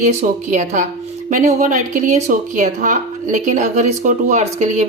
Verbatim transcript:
ये सोक किया था। मैंने ओवरनाइट के लिए सोक किया था, लेकिन अगर इसको टू आवर्स के लिए